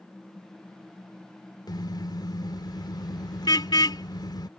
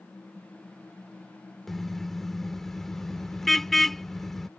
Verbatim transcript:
(no speech)